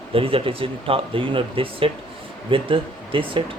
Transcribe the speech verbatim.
There is a tangent of the unit this set with this set